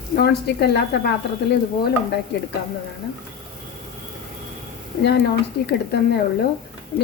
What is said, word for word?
Non stick അല്ലാത്ത പാത്രത്തിൽ ഇതുപോലെ ഉണ്ടാക്കിയെടുക്കാവുന്നതാണ്. ഞാൻ നോൺ സ്റ്റിക്ക് എടുത്തതേ ഉള്ളൂ.